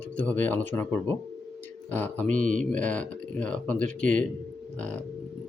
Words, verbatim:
সংক্ষিপ্তভাবে আলোচনা করব। আ আমি অ্যা আপনাদেরকে আ